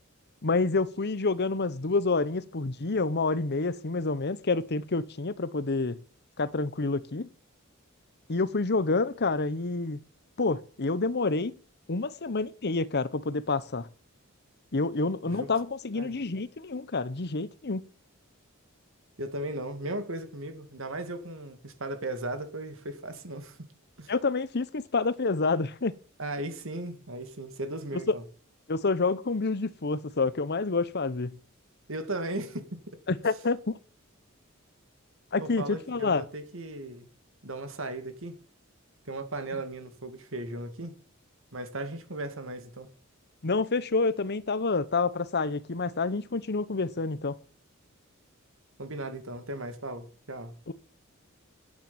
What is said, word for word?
Mas eu fui jogando umas duas horinhas por dia, uma hora e meia, assim, mais ou menos, que era o tempo que eu tinha pra poder ficar tranquilo aqui. E eu fui jogando, cara, e, pô, eu demorei uma semana e meia, cara, pra poder passar. Eu, eu, eu não tava conseguindo de jeito nenhum, cara, de jeito nenhum. Eu também não. Mesma coisa comigo. Ainda mais eu com espada pesada, foi, foi fácil não. Eu também fiz com espada pesada. Aí sim, aí sim. Você é dos Eu meus, só, então. eu só jogo com build de força, só, o que eu mais gosto de fazer. Eu também. Ô, Aqui, deixa eu Paula, te eu vou falar. ter que dar uma saída aqui. Tem uma panela minha no fogo de feijão aqui. Mais tarde a gente conversa mais, então. Não, fechou, eu também tava, tava pra sair aqui, mais tarde a gente continua conversando, então. Combinado, então. Até mais, Paulo. Tchau.